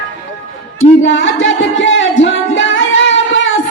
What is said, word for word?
कि राजद के झंडा